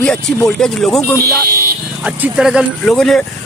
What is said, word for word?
भी अच्छी वोल्टेज लोगों को मिला, अच्छी तरह का लोगों ने